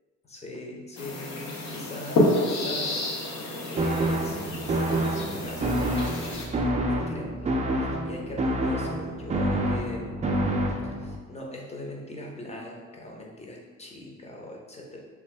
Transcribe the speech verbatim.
Sì, sì, ci sta, ci sta. Triángulo. Y hay que aprender, según yo, que no, esto de mentiras blancas o mentiras chicas o etcétera.